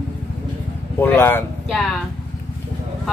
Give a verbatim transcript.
โบราณจ้า